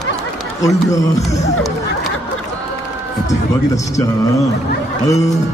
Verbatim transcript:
어이구야. 대박이다 진짜. 아유.